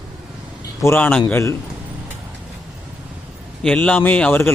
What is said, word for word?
புராணங்கள் எல்லாமே அவர்கள்